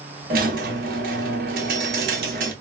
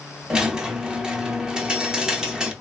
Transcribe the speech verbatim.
(no speech)